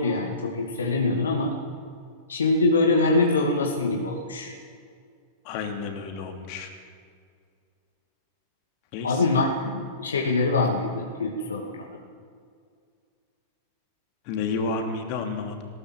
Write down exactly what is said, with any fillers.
Yani çok yükselemiyordun ama şimdi böyle vermek zorundasın gibi olmuş. Aynen öyle olmuş. Abi Neyse. Night şeyleri var mıydı Ubisoft'un? Neyi var mıydı anlamadım.